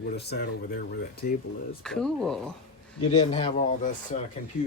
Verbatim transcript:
would have sat over there where that table is. Cool. You didn't have all this uh, computer.